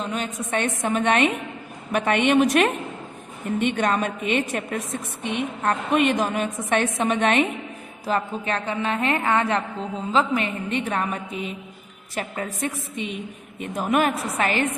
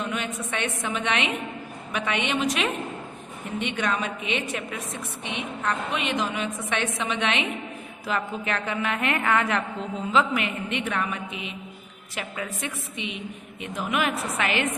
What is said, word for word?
दोनों एक्सरसाइज समझ आई? बताइए मुझे। हिंदी ग्रामर के चैप्टर सिक्स की आपको ये दोनों एक्सरसाइज समझ आई? तो आपको क्या करना है, आज आपको होमवर्क में हिंदी ग्रामर के चैप्टर सिक्स की ये दोनों एक्सरसाइज